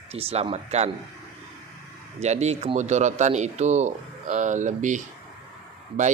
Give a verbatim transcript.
diselamatkan. Jadi kemudaratan itu uh, lebih baik